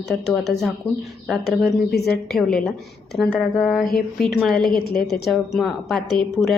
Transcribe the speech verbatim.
तर तो आता झाकून रात्रभर मी भिजत ठेवलेला. त्यानंतर आता हे पीठ मळायला घेतले. त्याच्या पाते पुऱ्या